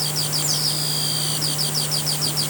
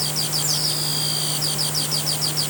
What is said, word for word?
(no speech)